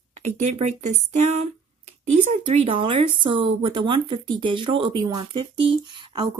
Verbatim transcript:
I did write this down. These are three dollars, so with the one fifty digital, it'll be one fifty. I'll